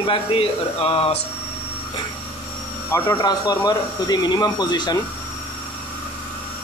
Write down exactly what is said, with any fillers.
back the uh, auto transformer to the minimum position.